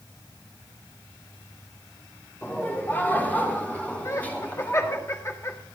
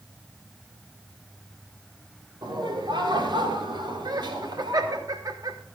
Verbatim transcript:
(no speech)